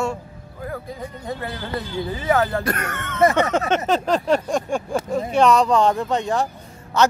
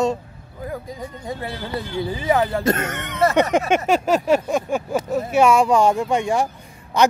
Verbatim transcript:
क्या बात है भैया।